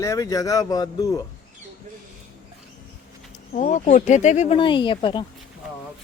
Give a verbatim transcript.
ਲੈ ਵੀ ਜਗ੍ਹਾ ਵਾਧੂ ਆ ਉਹ ਕੋਠੇ ਤੇ ਵੀ ਬਣਾਈ ਆ ਪਰ